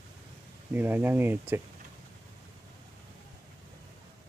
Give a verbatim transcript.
nilainya ngecek.